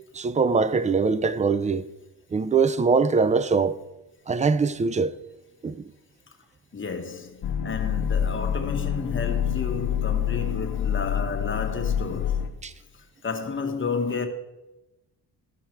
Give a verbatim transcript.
supermarket level technology into a small kirana shop. I like this future. Yes, and uh, automation helps you compete with la- uh, larger stores. Customers don't get